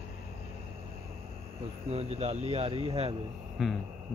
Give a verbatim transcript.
उसमें जलाली आ रही है हम्म